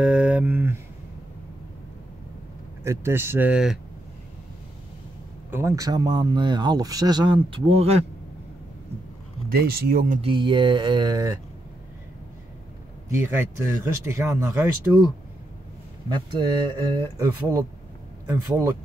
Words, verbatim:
Um, het is uh, langzaamaan uh, half zes aan het worden. Deze jongen die, uh, uh, die rijdt uh, rustig aan naar huis toe. Met uh, uh, een volle, een volle